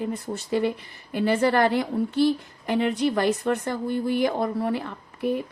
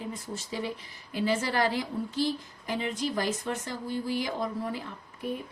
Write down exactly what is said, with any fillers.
में सोचते हुए नज़र आ रहे हैं, उनकी एनर्जी वाइस वर्सा हुई हुई है और उन्होंने आपके